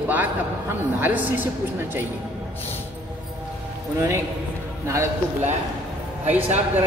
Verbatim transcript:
बात अब हम नारद जी से पूछना चाहिए। उन्होंने नारद को बुलाया, भाई साहब जरा